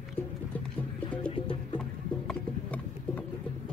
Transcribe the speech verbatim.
(no speech)